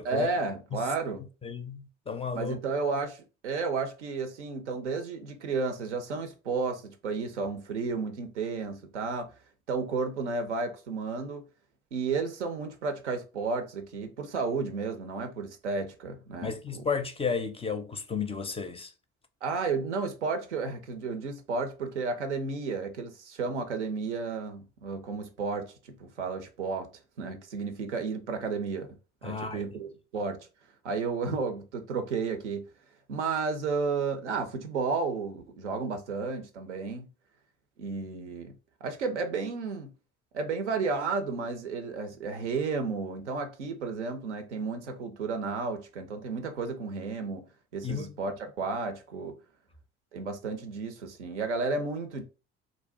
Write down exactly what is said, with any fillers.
É, claro. Sim, tá Mas maluco. então eu acho, é, eu acho que assim, então desde de crianças já são expostas, tipo, a isso, a um frio muito intenso e tal. Então o corpo, né, vai acostumando. E eles são muito de praticar esportes aqui, por saúde mesmo, não é por estética, né? Mas que Tipo, esporte que é aí que é o costume de vocês? ah, eu, não, esporte, que eu, é que eu digo esporte porque é academia, é que eles chamam academia ah, como esporte, tipo, fala esporte, né, que significa ir para academia, é tipo Ah, ir para entendi. esporte. Aí eu, eu troquei aqui. Mas, ah, ah, futebol, jogam bastante também, e acho que é, é bem, é bem variado, mas ele- é, é remo, então aqui, por exemplo, né, tem muito essa cultura náutica, então tem muita coisa com remo, E, esses esporte aquático, tem bastante disso, assim. E a galera é muito.